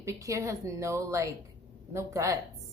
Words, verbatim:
Bakir has no like no guts.